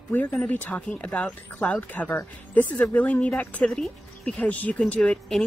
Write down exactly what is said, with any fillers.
we're going to be talking about cloud cover. This is a really neat activity because you can do it any